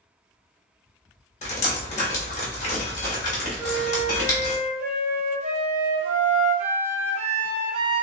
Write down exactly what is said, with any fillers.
(no speech)